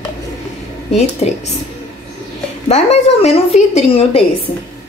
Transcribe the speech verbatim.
E três. Vai mais ou menos um vidrinho desse.